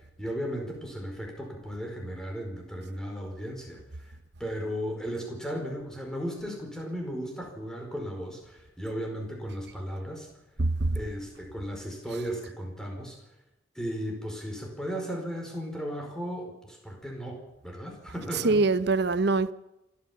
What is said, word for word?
y obviamente pues el efecto que puede generar en determinada audiencia. Pero el escucharme, o sea, me gusta escucharme y me gusta jugar con la voz y obviamente con las palabras, este, con las historias que contamos. Y pues si se puede hacer de eso un trabajo, pues ¿por qué no? ¿Verdad? Sí, es verdad, no.